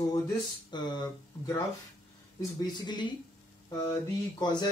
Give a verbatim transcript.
So this uh, graph is basically uh, the causal